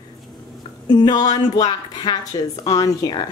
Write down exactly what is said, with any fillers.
non-black patches on here.